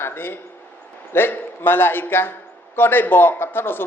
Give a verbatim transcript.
อันนี้และมาลาอิกะห์ก็ได้บอกกับท่านรอซูล